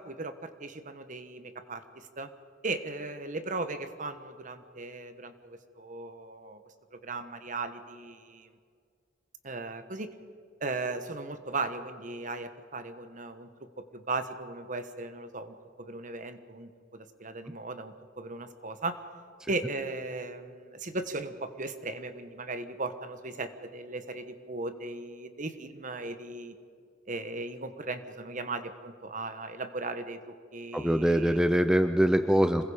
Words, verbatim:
Cui però partecipano dei makeup artist e, ehm, le prove che fanno durante durante questo questo programma reality, ehm, così, ehm, sono molto varie, quindi hai a che fare con un trucco più basico come può essere, non lo so, un trucco per un evento, un trucco da sfilata di moda, un trucco per una sposa Sì. e, ehm, situazioni un po' più estreme, quindi magari li portano sui set delle serie TV o dei dei film e li ehm, i concorrenti sono chiamati appunto a elaborare dei Proprio de de trucchi de de de delle cose